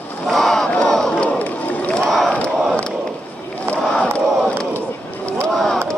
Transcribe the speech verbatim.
Свободу! Свободу! Свободу!